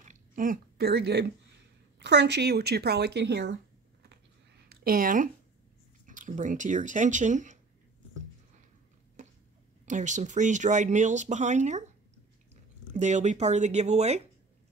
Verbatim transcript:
Mm, very good. Crunchy, which you probably can hear. And bring to your attention, there's some freeze-dried meals behind there. They'll be part of the giveaway.